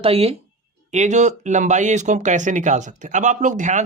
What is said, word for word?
बताइए ये जो लंबाई है इसको हम कैसे निकाल सकते हैं। अब आप लोग ध्यान